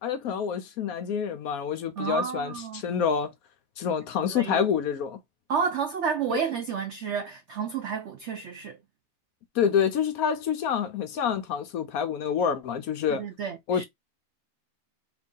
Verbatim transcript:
而且可能我是南京人吧，我就比较喜欢哦，吃那种这种糖醋排可以。骨这种。哦，糖醋排骨我也很喜欢吃，糖醋排骨确实是。对对，就是它就像很像糖醋排骨那个味儿嘛，就是对对对，我